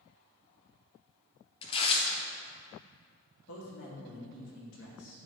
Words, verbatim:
Both men in an evening dress